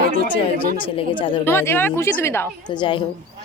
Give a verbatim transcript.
দিচ্ছে, একজন ছেলেকে চাদর গায়ে দিয়ে দিচ্ছে। তো যাই হোক